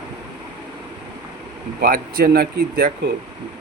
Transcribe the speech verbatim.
বাজছে নাকি দেখো।